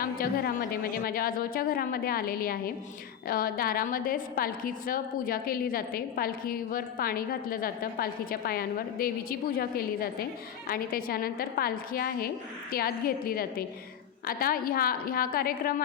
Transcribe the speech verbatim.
आमच्या घरामध्ये म्हणजे माझ्या आजोळच्या घरामध्ये आलेली आहे. दारामध्येच पालखीचं पूजा केली जाते. पालखीवर पाणी घातलं जातं, पालखीच्या पायांवर देवीची पूजा केली जाते आणि त्याच्यानंतर पालखी आहे ती आत घेतली जाते. आता ह्या ह्या कार्यक्रम